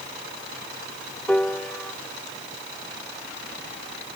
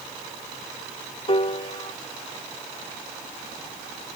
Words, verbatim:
(no speech)